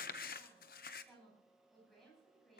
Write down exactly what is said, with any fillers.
Tamam. O grams